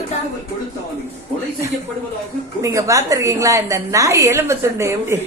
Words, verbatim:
நீங்க பாத்திருக்கீங்களா இந்த நாய் எலும்பு துண்டு எப்படி